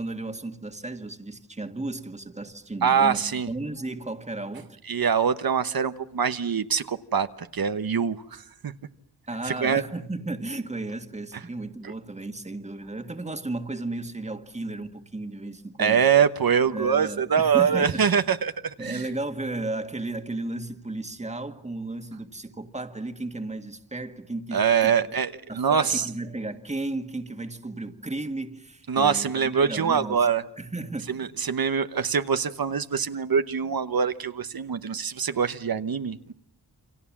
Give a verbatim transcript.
ali o assunto das séries, você disse que tinha duas que você está assistindo. Ah, sim. E qual que era a outra? E a outra é uma série um pouco mais de psicopata, que é You. Ah, você conhece? Conheço, conheço. É muito boa também, sem dúvida. Eu também gosto de uma coisa meio serial killer, um pouquinho de vez em quando. É, pô, eu gosto, é, é da hora. É legal ver aquele, aquele lance policial com o lance do psicopata ali, quem que é mais esperto, quem que, é, quem, é, tá nossa. Quem que vai pegar quem, quem que vai descobrir o crime. Nossa, você me lembrou de um agora. Você, me, você, me, se você falando isso, você me lembrou de um agora que eu gostei muito. Não sei se você gosta de anime.